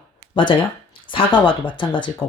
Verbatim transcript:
맞아요? 사과와도 마찬가지일 거고.